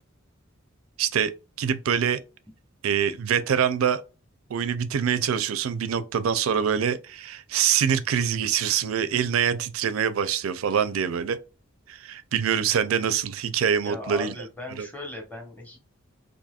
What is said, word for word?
İşte gidip böyle e, veteranda oyunu bitirmeye çalışıyorsun. Bir noktadan sonra böyle sinir krizi geçirirsin ve elin ayağın titremeye başlıyor falan diye böyle. Bilmiyorum sende nasıl hikaye Ya modlarıyla. abi ben şöyle ben